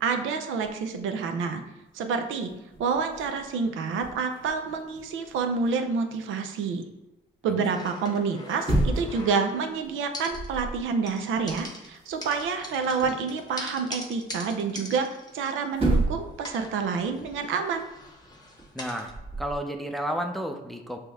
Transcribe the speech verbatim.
Ada seleksi sederhana, seperti wawancara singkat atau mengisi formulir motivasi. Beberapa komunitas itu juga menyediakan pelatihan dasar ya, supaya relawan ini paham etika dan juga cara mendukung peserta lain dengan aman. Nah, kalau jadi relawan tuh di ko-